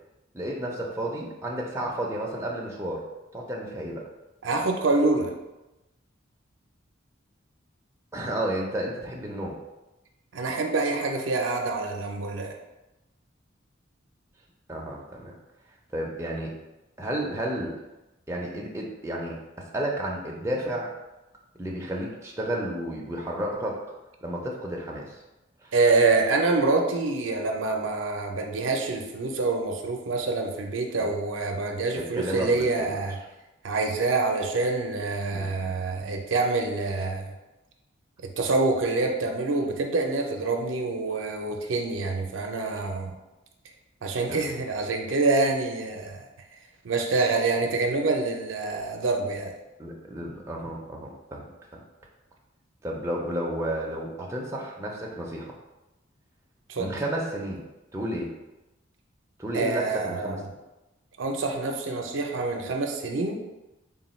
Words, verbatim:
لقيت نفسك فاضي، عندك ساعه فاضيه مثلا قبل مشوار، تقعد تعمل فيها ايه بقى؟ هاخد قيلولة. اه يعني انت انت تحب النوم. انا احب اي حاجة فيها قاعدة على اللامبولا. اها تمام. طيب يعني هل هل يعني ال- ال- يعني اسالك عن الدافع اللي بيخليك تشتغل وي- ويحركك لما تفقد الحماس. آه، انا مراتي لما ما بديهاش الفلوس او المصروف مثلا في البيت، او ما بديهاش الفلوس اللي بتغلط في هي الفلوس. عايزاها علشان مم. آه، تعمل آه، التسوق اللي هي بتعمله، بتبدأ ان هي تضربني و- وتهني يعني. فانا عشان تمام. كده عشان كده يعني آه، بشتغل يعني تجنبا للضرب يعني. ل- ل- اها اها فاهمك فاهمك. طب لو لو لو هتنصح نفسك نصيحة من اتفضل. خمس سنين تقول ايه؟ تقول ايه لنفسك من خمس سنين؟ آه، انصح نفسي نصيحة من خمس سنين.